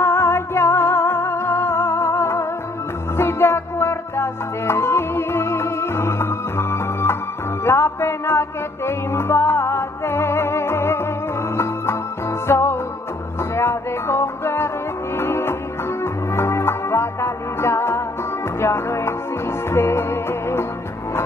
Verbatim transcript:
Si te acuerdas de mí, la pena que te invade solo se ha de convertir, fatalidad ya no existe.